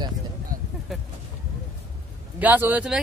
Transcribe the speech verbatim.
Gaz öğretime